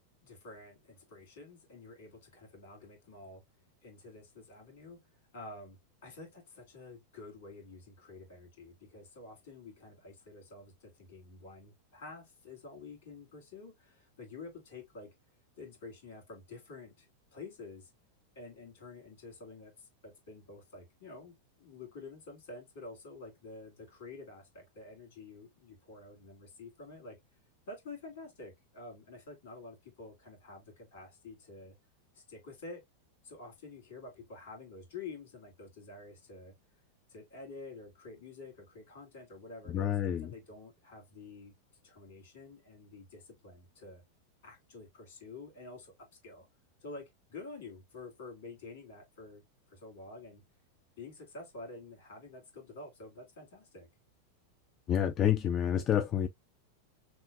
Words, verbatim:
different inspirations, and you were able to kind of amalgamate them all into this this avenue. Um, I feel like that's such a good way of using creative energy, because so often we kind of isolate ourselves to thinking one path is all we can pursue, but you were able to take like the inspiration you have from different places and, and turn it into something that's that's been both like, you know, lucrative in some sense, but also like the the creative aspect, the energy you you pour out and then receive from it. Like, that's really fantastic. Um, and I feel like not a lot of people kind of have the capacity to stick with it. So often you hear about people having those dreams and like those desires to to edit or create music or create content or whatever it is, Right. and they don't have the determination and the discipline to actually pursue and also upskill. So like, good on you for for maintaining that for for so long and being successful at it and having that skill develop. So that's fantastic. Yeah, thank you, man. It's definitely